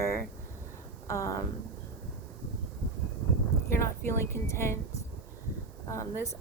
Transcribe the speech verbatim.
um, you're not feeling content. Um, this